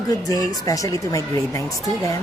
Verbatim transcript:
Good day, especially to my grade nine students.